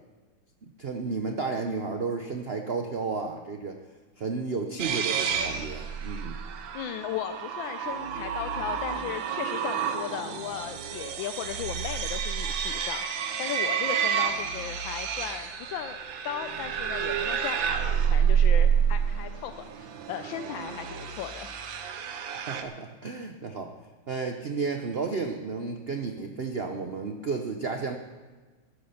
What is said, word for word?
他你们大连女孩都是身材高挑啊，这个很有气质的这种感觉。嗯嗯，我不算身材高挑，但是确实像你说的，我姐姐或者是我妹妹都是一米七以上，但是我这个身高就是还算不算高，但是呢也不能算矮，反正就是还还凑合，呃，身材还是不错的。那好，哎，今天很高兴能跟你分享我们各自家乡